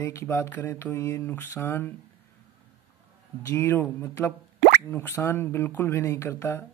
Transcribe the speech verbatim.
की बात करें तो ये नुकसान जीरो, मतलब नुकसान बिल्कुल भी नहीं करता।